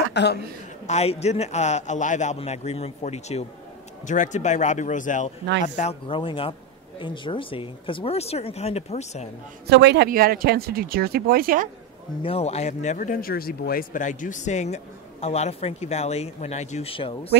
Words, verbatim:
um, I did an, uh, a live album at Green Room forty-two, directed by Robbie Roselle, nice. about growing up in Jersey, because we're a certain kind of person. So wait, have you had a chance to do Jersey Boys yet? No, I have never done Jersey Boys, but I do sing a lot of Frankie Valli when I do shows. Wait.